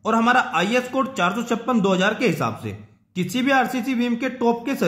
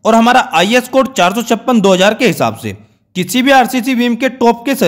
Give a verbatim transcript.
और हमारा I S code चार सौ छप्पन दो हजार के हिसाब से किसी भी आरसीसी बीम के टॉप के